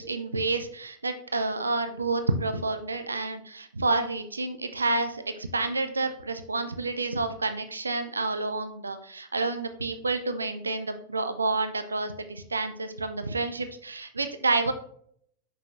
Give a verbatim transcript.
in ways that uh, are both profound and far reaching. It has expanded the responsibilities of connection along the allowing the people to maintain the bro- bond across the distances from the friendships with diverse